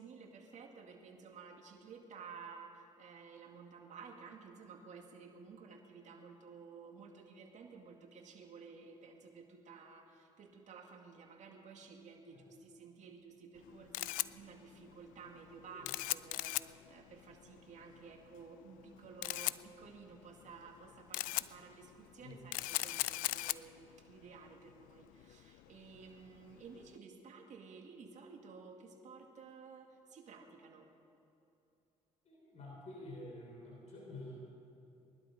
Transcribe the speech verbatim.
mille perfetta perché insomma la bicicletta e eh, la mountain bike anche insomma può essere comunque un'attività molto, molto divertente e molto piacevole, penso, per tutta, per tutta la famiglia, magari poi scegliendo i giusti sentieri, i giusti percorsi, una difficoltà medio-bassa per, per far sì che anche ecco, un piccolo piccolino possa, possa partecipare all'escursione sarebbe l'ideale per noi. E, e invece d'estate lì di solito che sport si praticano? Ma qui eh, cioè,